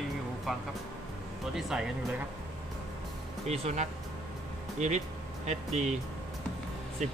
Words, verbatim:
หูฟังครับตัวที่ใส่กันอยู่เลยครับ PreSonus Iris เอช ดี